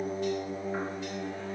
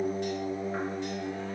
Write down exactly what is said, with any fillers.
(no speech)